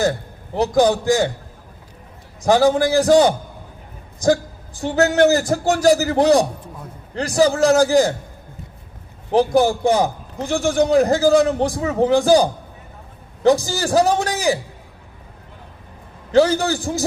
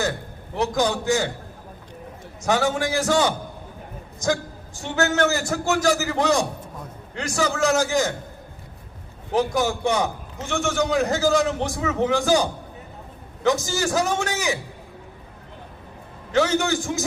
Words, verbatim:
워크아웃 때 산업은행에서 채, 수백 명의 채권자들이 모여 일사불란하게 워크아웃과 구조조정을 해결하는 모습을 보면서 역시 산업은행이 여의도 중심